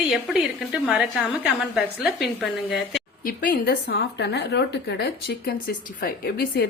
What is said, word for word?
எப்படி இருக்குன்னு மறக்காம கமெண்ட் பாக்ஸ்ல பின் பண்ணுங்க. இப்ப இந்த சாஃப்டான ரோட்டு கடை சிக்கன் சிக்ஸ்டி ஃபைவ் எப்படி செய்ய